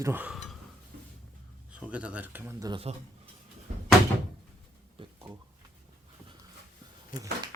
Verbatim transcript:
속에다가 이렇게 만들어서 뺐고 여기